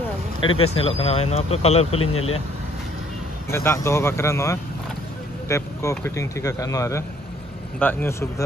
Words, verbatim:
Adi best nyelok kana no to colorful in nyelya dak doho bakra no tap ko fitting thika ka no are dak nyu subdha